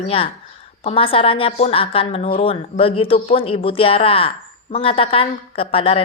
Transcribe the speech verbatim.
pemasarannya pun akan menurun. Begitupun Ibu Tiara mengatakan kepada